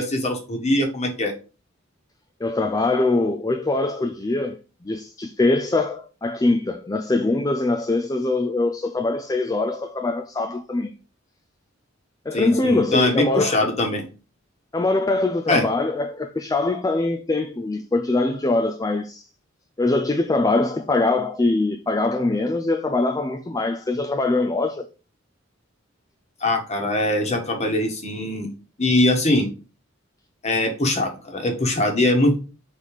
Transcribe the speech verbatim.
seis horas por dia? Como é que é? Eu trabalho oito horas por dia, de, de terça a quinta. Nas segundas e nas sextas eu, eu só trabalho seis horas para trabalhar no sábado também. É sim, tranquilo. Sim. Então assim, é bem moro, puxado também. Eu moro perto do trabalho, é, é, é puxado em, em tempo, em quantidade de horas, mas eu já tive trabalhos que pagavam, que pagavam menos e eu trabalhava muito mais. Você já trabalhou em loja? Ah, cara, é, já trabalhei sim. E assim, é puxado, cara. É puxado e é muito,